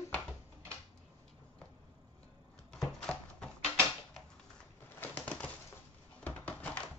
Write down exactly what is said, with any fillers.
(no speech)